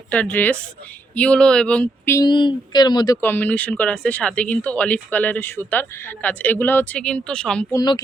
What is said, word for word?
একটা dress yellow এবং পিঙ্কের মধ্যে কম্বিনেশন করা আছে, সাথে কিন্তু অলিভ কালারের সুতার কাজ। এগুলা হচ্ছে কিন্তু সম্পূর্ণ